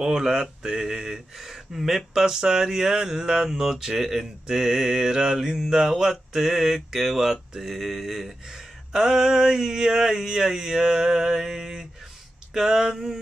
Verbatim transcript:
chocolate. Me pasaría la noche entera, linda guate, que guate. Ay, ay, ay, ay. Can